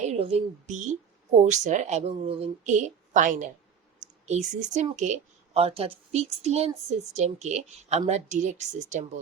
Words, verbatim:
Roving B কোর্সার এবং roving এ pioneer. এই সিস্টেমকে অর্থাৎ ফিক্সড লেন্থ সিস্টেমকে আমরা ডিরেক্ট সিস্টেম বলি।